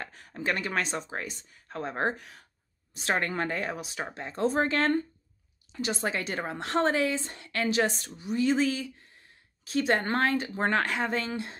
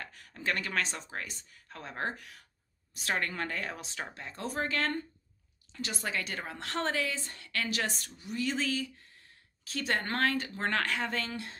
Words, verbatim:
I'm going to give myself grace. However, starting Monday, I will start back over again, just like I did around the holidays, and just really keep that in mind. We're not having